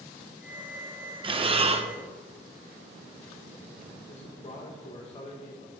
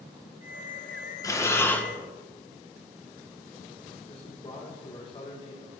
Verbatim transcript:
This is brought us to our southern